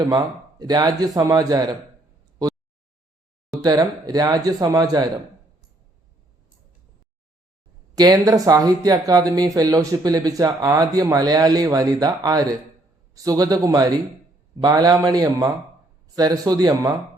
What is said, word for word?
രാജ്യസമാചാരം. ഉത്തരം രാജ്യസമാചാരം. കേന്ദ്ര സാഹിത്യ അക്കാദമി ഫെലോഷിപ്പ് ലഭിച്ച ആദ്യ മലയാളി വനിത ആര്? സുഗതകുമാരി, ബാലാമണി അമ്മ, സരസ്വതി അമ്മ,